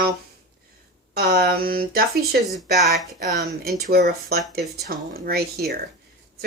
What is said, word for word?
Um, Duffy shifts back um, into a reflective tone right here.